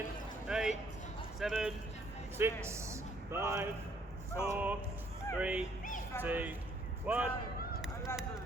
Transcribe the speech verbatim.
eight, seven, six, five, four, three, two, one.